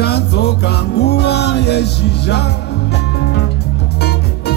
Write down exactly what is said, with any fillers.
Tanto kamua yeshija